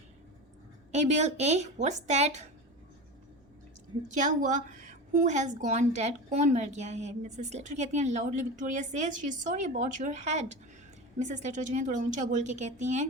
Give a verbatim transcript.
Abel, eh, what's that? क्या हुआ? Who has gone dead? कौन मर गया है? मिसेस स्लेटर कहती हैं, loudly Victoria says she is sorry about your head. Mrs Slater जो है थोड़ा ऊंचा बोल के कहती हैं